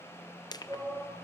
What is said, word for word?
(no speech)